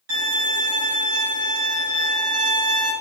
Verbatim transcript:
(no speech)